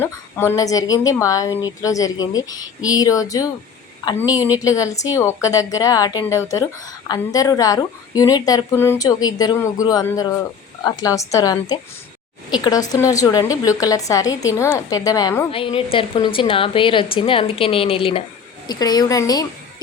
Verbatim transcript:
మొన్న జరిగింది మా యూనిట్లో జరిగింది. ఈరోజు అన్ని యూనిట్లు కలిసి ఒక్క దగ్గర అటెండ్ అవుతారు. అందరూ రారు, యూనిట్ తరపు నుంచి ఒక ఇద్దరు ముగ్గురు అందరూ అట్లా వస్తారు అంతే. ఇక్కడ వస్తున్నారు చూడండి బ్లూ కలర్ శారీ, తిను పెద్ద మ్యామ్. ఆ యూనిట్ తరపు నుంచి నా పేరు వచ్చింది, అందుకే నేను వెళ్ళిన. ఇక్కడ చూడండి